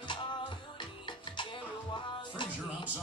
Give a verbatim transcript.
Fraser outside.